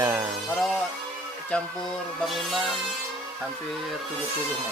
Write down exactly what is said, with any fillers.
Ya. Kalau campur bangunan hampir tujuh puluh.